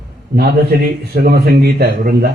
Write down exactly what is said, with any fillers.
ನಾದಸಿರಿ ಸುಗಮ ಸಂಗೀತ ವೃಂದ,